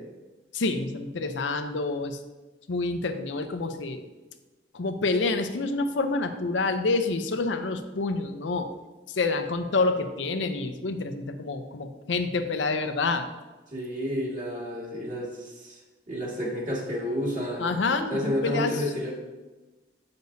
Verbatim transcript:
Sí, me está interesando, es, es muy entretenido ver cómo se, cómo pelean, es que no es una forma natural de decir solo se dan los puños, no, se dan con todo lo que tienen y es muy interesante como, como gente pelea de verdad. Sí, las, y las, y las técnicas que usan. Ajá, O sea, se son nota mucho el peleas estilo.